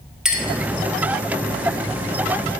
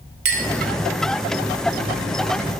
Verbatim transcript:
(no speech)